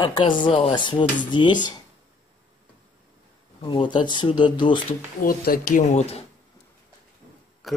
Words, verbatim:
оказалась вот здесь. Вот отсюда доступ вот таким вот